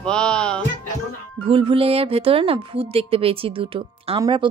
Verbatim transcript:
বাহ, ভুলভুলাইয়ার ভেতরে না ভূত দেখতে পেয়েছি দুটো। আমরা